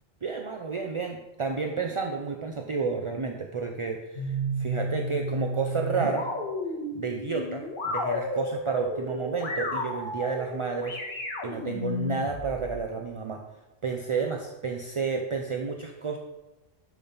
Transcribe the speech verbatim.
Bien, mano, bien, bien. También pensando, muy pensativo realmente, porque fíjate que como cosa rara, de idiota, dejé las cosas para último momento y llegó el Día de las Madres y no tengo nada para regalarle a mi mamá. Pensé, más, pensé, pensé en muchas cosas.